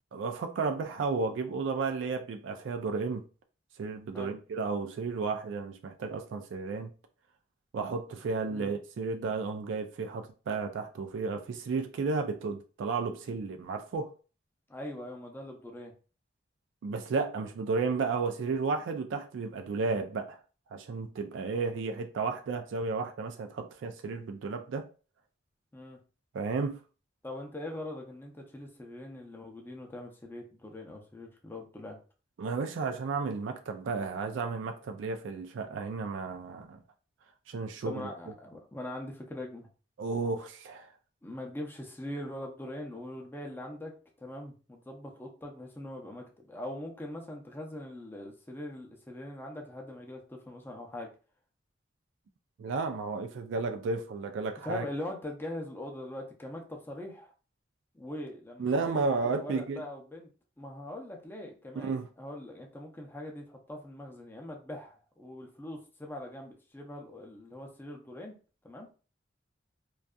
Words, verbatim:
بفكر ابيعها واجيب اوضه بقى اللي هي بيبقى فيها دورين، سرير بدورين كده او سرير واحد، انا مش محتاج اصلا سريرين. واحط فيها مم. السرير ده، اقوم جايب فيه حاطط بقى تحت، وفيه في سرير كده بيطلع له بسلم، عارفه؟ ايوه ايوه، ما ده اللي بدورين. بس لا، مش بدورين بقى، هو سرير واحد وتحت بيبقى دولاب بقى، عشان تبقى ايه، هي حتة واحدة زاوية واحدة مثلا تحط فيها السرير بالدولاب ده. مم. فاهم؟ طب انت ايه غرضك ان انت تشيل السريرين اللي موجودين وتعمل سرير دورين او سرير اللي هو الدولاب؟ ما يا باشا عشان اعمل مكتب بقى، عايز اعمل مكتب ليا في الشقة هنا، ما عشان طب ما الشغل وكده. انا ما انا عندي فكرة اجمل. اوه. ما تجيبش السرير ولا الدورين والبيع اللي عندك تمام، وتظبط اوضتك بحيث انه يبقى مكتب، او ممكن مثلا تخزن السرير السريرين اللي عندك لحد ما يجيلك طفل مثلا او حاجة. لا، ما هو افرض جالك ضيف ولا جالك فاهم؟ حاجة. اللي هو انت تجهز الاوضه دلوقتي كمكتب صريح، ولما لا، ما يجيلك اوقات ولد بقى بيجي. او بنت، ما هقول لك ليه كمان، مم. هقول لك انت ممكن الحاجه دي تحطها في المخزن، يا اما تبيعها والفلوس تسيبها على جنب تشتري بيها ال- اللي هو السرير دورين تمام.